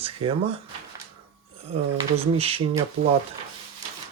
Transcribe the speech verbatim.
Схема розміщення плат